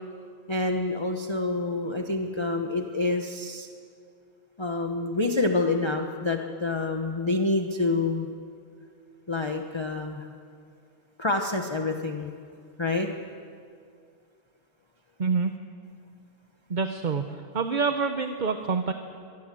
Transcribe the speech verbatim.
and also I think um, it is um, reasonable enough that um, they need to like um, process everything, right? Mm-hmm. That's true. Have you ever been to a company